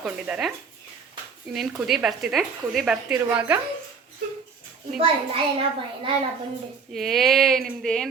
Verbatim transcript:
ಕೊಂಡಿದ್ದಾರೆ. ಇನ್ನೇನು ಕುದಿ ಬರ್ತಿದೆ. ಕುದಿ ಬರ್ತಿರುವಾಗ ಏ ನಿಮ್ದೇನು